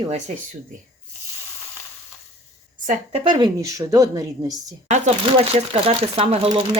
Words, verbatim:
Лася сюди. Все, тепер вимішую до однорідності. Я забула ще сказати саме головне.